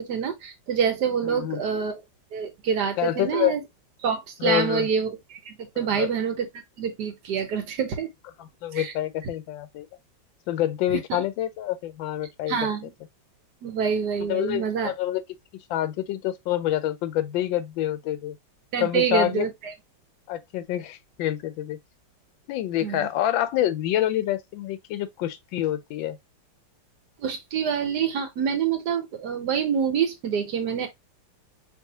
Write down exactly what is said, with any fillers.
थे ना, तो जैसे वो लोग हम्म, अ, गिराते थे करते ना थे। चॉक हाँ स्लैम और हाँ। ये वो, तो अपने भाई बहनों के साथ रिपीट किया करते थे। हम लोग भी ट्राई कर, सही करा सही करा। तो गद्दे बिछा लेते थे और फिर बाहर में ट्राई हाँ, करते थे। वही वही मतलब वही मतलब मजा आता। अगर मतलब किसी की शादी होती तो उसमें और मजा आता, उसमें गद्दे ही गद्दे होते थे, सब गद्दे ही बिछा के गद्दे होते हैं। अच्छे से खेलते थे। नहीं देखा है। हाँ, और आपने रियल वाली रेसलिंग देखी है जो कुश्ती होती है? कुश्ती वाली हाँ, मैंने मतलब अ, वही मूवीज में देखी है मैंने।